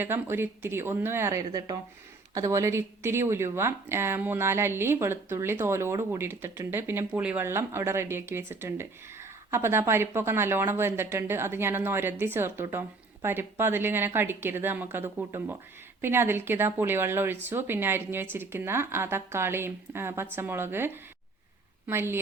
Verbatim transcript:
വേഗം ഒരു ഇത്തിരി ഒന്നും ഏറരുത് കേട്ടോ. അതുപോലെ ഒരു ഇത്തിരി ഉലുവ, മൂന്നാലല്ലി വെളുത്തുള്ളി തോലോട് കൂടി എടുത്തിട്ടുണ്ട്. പിന്നെ പുളിവെള്ളം അവിടെ റെഡിയാക്കി വെച്ചിട്ടുണ്ട്. അപ്പോൾ അതാ പരിപ്പൊക്കെ നല്ലോണം വെന്തിട്ടുണ്ട്. അത് ഞാനൊന്ന് ഒരതി ചേർത്തു കേട്ടോ. പരിപ്പ് അതിലിങ്ങനെ കടിക്കരുത് നമുക്കത് കൂട്ടുമ്പോൾ. പിന്നെ അതിലേക്ക് ഇതാ പുളിവെള്ളം ഒഴിച്ചു. പിന്നെ അരിഞ്ഞു വെച്ചിരിക്കുന്ന ആ തക്കാളിയും പച്ചമുളക്, മല്ലി